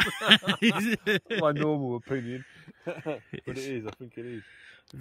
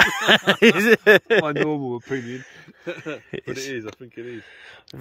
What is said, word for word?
My normal opinion. But it is, I think it is.